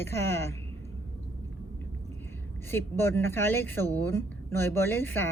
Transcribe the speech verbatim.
ค่ะสิบบนนะคะเลขศูนย์หน่วยบนเลขสาม